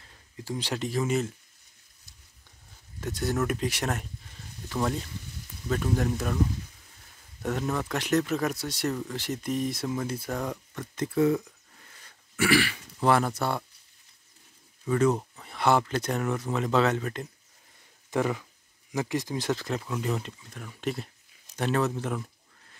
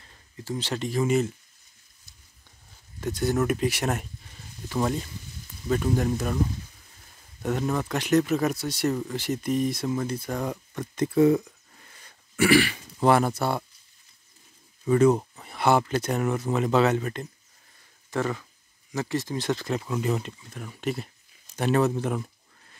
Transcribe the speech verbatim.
मी तुमच्यासाठी घेऊन येईल त्याचं जे नोटिफिकेशन आहे ते तुम्हाला भेटून जाईल मित्रांनो. तर धन्यवाद. कसल्याही प्रकारचं शे शेती संबंधीचा प्रत्येक वाहनाचा व्हिडिओ हा आपल्या चॅनलवर तुम्हाला बघायला भेटेल. तर नक्कीच तुम्ही सबस्क्राईब करून ठेवा मित्रांनो. ठीक आहे. धन्यवाद मित्रांनो.